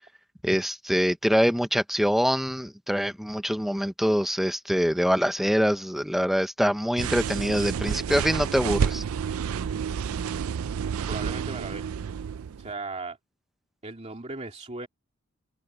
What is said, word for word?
Este, trae mucha acción, trae muchos momentos, este, de balaceras. La verdad está muy entretenido. De principio a fin no te aburres. Probablemente me la ve. O sea, el nombre me suena.